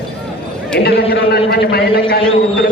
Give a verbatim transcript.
ఇంటి దగ్గర ఉన్నటువంటి మహిళలు కానీ